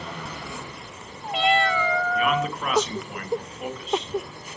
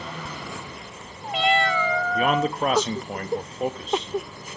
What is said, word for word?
Beyond the crossing point of focus,